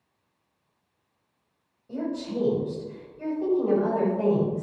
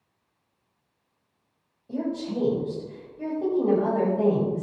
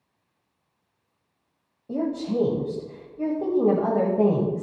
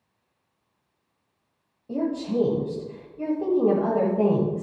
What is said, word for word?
You're changed. You're thinking of other things.